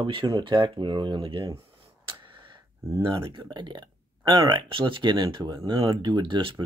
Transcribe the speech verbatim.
Probably shouldn't attack me early in the game. Not a good idea. All right, so let's get into it. Now I'll do a disposition.